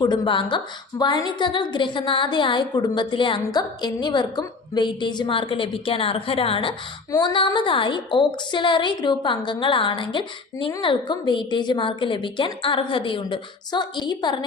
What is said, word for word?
കുടുംബാംഗം, വനിതകൾ ഗൃഹനാഥയായ കുടുംബത്തിലെ അംഗം എന്നിവർക്കും വെയിറ്റേജ് മാർക്ക് ലഭിക്കാൻ അർഹരാണ്. മൂന്നാമതായി ഓക്സിലറി ഗ്രൂപ്പ് അംഗങ്ങളാണെങ്കിൽ നിങ്ങൾക്കും വെയിറ്റേജ് മാർക്ക് ലഭിക്കാൻ അർഹതയുണ്ട്. സോ ഈ പറഞ്ഞ